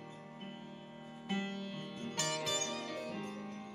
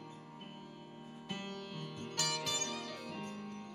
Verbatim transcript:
(no speech)